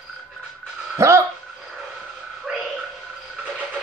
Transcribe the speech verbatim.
Help!